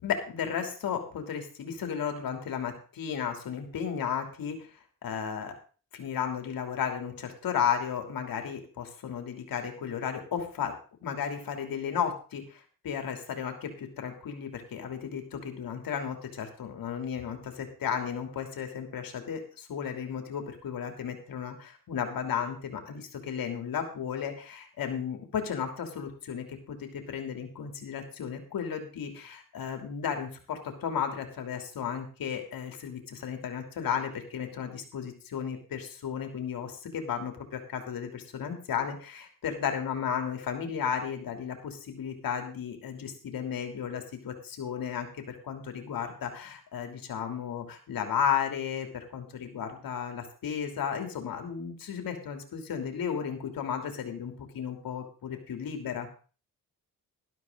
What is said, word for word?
Beh, del resto potresti visto che loro durante la mattina sono impegnati, ehm, finiranno di lavorare in un certo orario, magari possono dedicare quell'orario o fa magari fare delle notti per stare anche più tranquilli, perché avete detto che durante la notte, certo una nonnina di novantasette anni non può essere sempre lasciate sole, ed è il motivo per cui volevate mettere una una badante, ma visto che lei non la vuole, ehm, poi c'è un'altra soluzione che potete prendere in considerazione, quello di ehm, dare un supporto a tua madre attraverso anche, ehm, il Servizio Sanitario Nazionale, perché mettono a disposizione persone, quindi O S che vanno proprio a casa delle persone anziane per dare una mano ai familiari e dargli la possibilità di, ehm, gestire meglio la situazione anche per quanto riguarda, ehm, diciamo lavare, per quanto riguarda la spesa, insomma, mhmm, si mettono a disposizione delle ore in cui tua madre sarebbe un pochino un po' pure più libera.